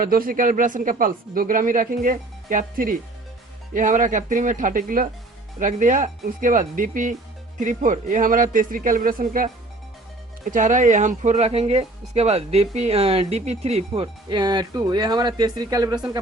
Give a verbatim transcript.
Dorsi calibration का pulse दो ग्राम ही रखेंगे। कैप थ्री, ये हमारा कैप थ्री में थर्टी किलो रख दिया। उसके बाद डीपी थ्री फोर, ये हमारा तीसरी कैलिब्रेशन का चारा है, ये हम फोर रखेंगे। उसके बाद DP DP three four to, ये हमारा तीसरी कैलिब्रेशन का